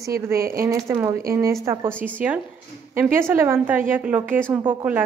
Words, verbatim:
decir de en este en esta posición, empiezo a levantar ya lo que es un poco la